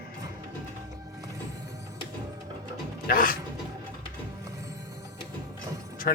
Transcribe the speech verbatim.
Ah!